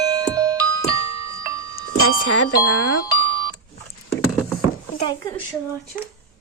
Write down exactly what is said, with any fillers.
Ben sana bana. Bir dakika ışığı açayım.